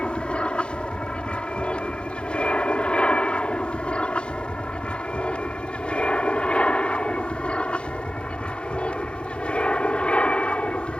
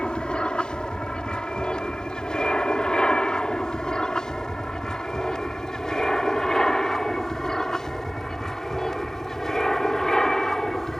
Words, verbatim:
(no speech)